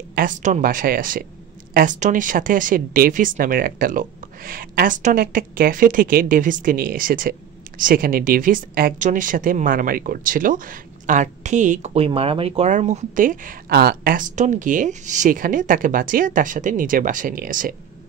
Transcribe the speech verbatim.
Aston বাসায় আসে। অ্যাস্টনের সাথে আসে ডেভিস নামের একটা লোক। অ্যাস্টন একটা ক্যাফে থেকে ডেভিসকে নিয়ে এসেছে। সেখানে ডেভিস একজনের সাথে মারামারি করছিল, আর ঠিক ওই মারামারি করার মুহূর্তে অ্যাস্টন গিয়ে সেখানে তাকে বাঁচিয়ে তার সাথে নিজের বাসায় নিয়ে আসে।